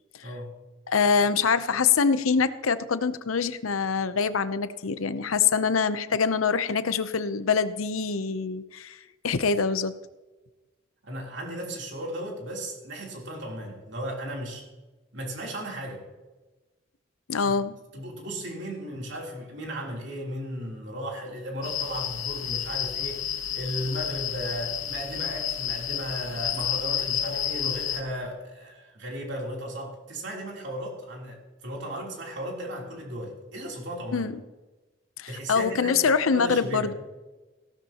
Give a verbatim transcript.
آه، مش عارفة، حاسة ان في هناك تقدم تكنولوجي احنا غايب عننا كتير. يعني حاسة ان انا محتاجة ان انا اروح هناك اشوف البلد دي ايه حكايتها بالظبط. انا عندي نفس الشعور دوت، بس ناحيه سلطنه عمان، اللي هو انا مش ما تسمعيش عنها حاجه. اه. تب- تبص يمين، مش عارف مين عمل ايه، مين راح الامارات طالعه ببرج مش عارف ايه، المغرب آه، مقدمه اكل، مقدمه مهرجانات اللي مش عارف ايه، لغتها آه، غريبه، لغتها صعب تسمعي. دايما حوارات عن في الوطن العربي، تسمعي حوارات تقريبا عن كل الدول الا سلطنه عمان. مم. تحسيها او كان كده نفسي نفس اروح المغرب برضو.